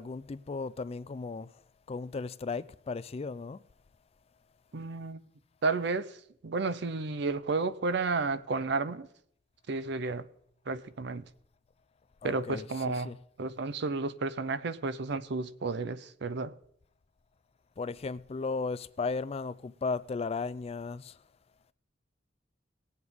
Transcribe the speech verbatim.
algún tipo también como Counter-Strike parecido, ¿no? Mm, tal vez, bueno, si el juego fuera con armas, sí sería prácticamente. Pero Ok, pues sí, sí. como pues, son sus- los personajes, pues usan sus poderes, ¿verdad? Por ejemplo, Spider-Man ocupa telarañas.